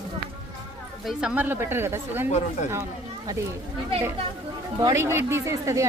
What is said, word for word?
సమ్మర్లో బెటర్ కదా సుగంధి. అవును, అది బాడీ హీట్ తీసేస్తుంది.